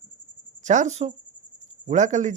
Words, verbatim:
चार सौ गुणा कर लीजिए।